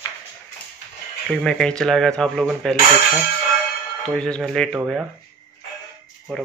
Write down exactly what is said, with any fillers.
क्योंकि मैं कहीं चला गया था, आप लोगों ने पहले देखा, तो इसे मैं लेट हो गया।